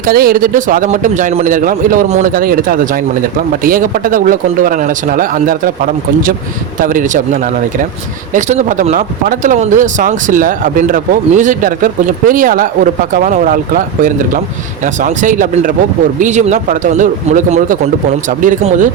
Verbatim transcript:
கதையை எடுத்துகிட்டு ஸோ அதை மட்டும் ஜாயின் பண்ணியிருக்கலாம், இல்லை ஒரு மூணு கதையை எடுத்து அதை ஜாயின் பண்ணியிருக்கலாம். பட் ஏகப்பட்டதை உள்ளே கொண்டு வர நினச்சனால அந்த இடத்துல படம் கொஞ்சம் தவறிடுச்சு அப்படின்னு நான் நினைக்கிறேன். நெக்ஸ்ட் வந்து பார்த்தோம்னா படத்தில் வந்து சாங்ஸ் இல்லை அப்படின்றப்போ மியூசிக் டைரக்டர் கொஞ்சம் பெரிய ஆளாக ஒரு பக்கவான ஒரு ஆட்களாக போயிருந்திருக்கலாம். ஏன்னா சாங்ஸே இல்லை அப்படின்றப்போ ஒரு பிஜிஎம் தான் படத்தை வந்து முழுக்க முழுக்க கொண்டு போகணும். ஸோ அப்படி இருக்கும்போது